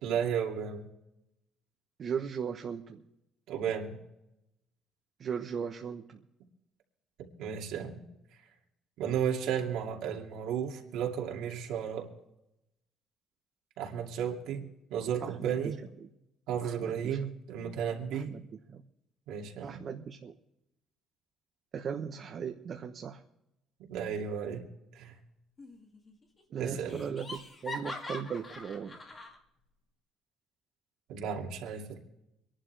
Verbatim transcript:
Lei è Uben. Giorgio Washington. Uben. جورج واشنطن. ماشي يعني. من هو الشاعر المع... المعروف بلقب أمير الشعراء؟ أحمد شوقي، نزار أحمد قباني، بشوي. حافظ أحمد بشوي. إبراهيم، المتنبي. أحمد بشوي. ماشي يعني. أحمد بشوي. ده كان صحيح، ده كان صح. أيوه أيوه. ما هي السورة اسأل. التي تسمى قلب القرآن؟ لا مش عارف.